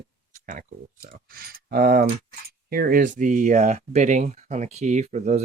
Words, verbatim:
It's kind of cool. So um, here is the uh, bitting on the key for those